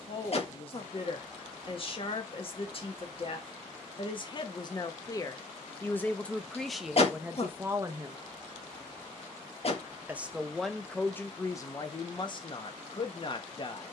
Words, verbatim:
cold was bitter, as sharp as the teeth of death, but his head was now clear. He was able to appreciate what had befallen him. That's the one cogent reason why he must not, could not die.